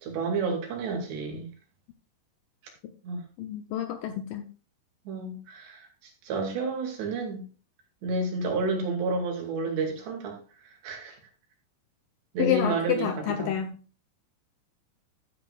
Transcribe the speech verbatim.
저 마음이라도 편해야지. 아, 너무 아깝다 진짜. 어, 진짜 쉐어하우스는 내 진짜 얼른 돈 벌어가지고 얼른 내 집 산다. 내 그게 집 다 그게 다 마련이 답이다. 답이다.